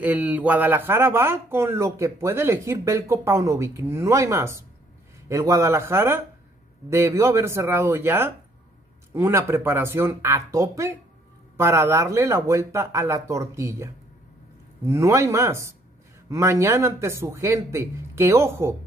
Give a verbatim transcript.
El Guadalajara va con lo que puede elegir Veljko Paunovic, no hay más. El Guadalajara debió haber cerrado ya una preparación a tope para darle la vuelta a la tortilla. No hay más. Mañana ante su gente, que ojo,